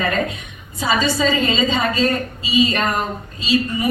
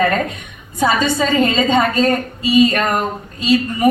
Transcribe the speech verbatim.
ಸಾಧು ಸರ್ ಹೇಳಿದ ಹಾಗೆ ಈ ಈ